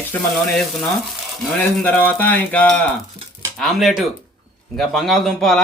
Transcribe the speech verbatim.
Next మనం నూనె వేసుకున్నాం. నూనె వేసిన తర్వాత ఇంకా ఆమ్లెట్, ఇంకా బంగాళదుంప అలా